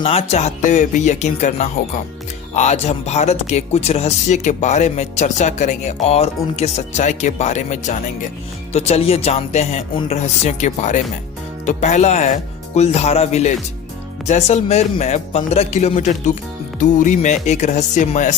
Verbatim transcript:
ना चाहते हुए भी यकीन करना होगा। आज हम भारत के कुछ रहस्य के बारे में चर्चा करेंगे और उनके सच्चाई के बारे में जानेंगे। तो चलिए जानते हैं उन रहस्यों के बारे में। तो पहला है कुलधारा विलेज। जैसलमेर में पंद्रह किलोमीटर दूरी में एक रहस्यमय